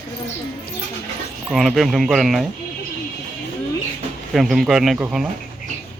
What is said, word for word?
কখনো প্রেম টেম করেন নাই? প্রেম টেম করেন নাই কখনো?